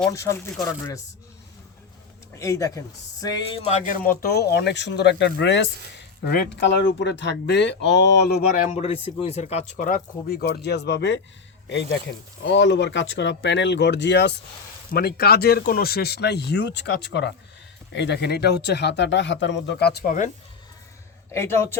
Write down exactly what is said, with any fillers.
মন শান্তি করা ড্রেস। এই দেখেন সেম আগের মতো অনেক সুন্দর একটা ড্রেস, রেড কালারের উপরে থাকবে, অল ওভার এমব্রয়ডারি সিকোয়েন্সের কাজ করা, খুবই গর্জিয়াস ভাবে। এই দেখেন অল ওভার কাজ করা, প্যানেল গর্জিয়াস, মানে কাজের কোনো শেষ নাই, হিউজ কাজ করা। এই দেখেন এটা হচ্ছে হাতাটা, হাতার মধ্যে কাজ পাবেন। এইটা হচ্ছে